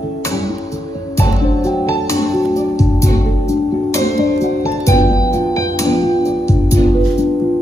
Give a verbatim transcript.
(no speech)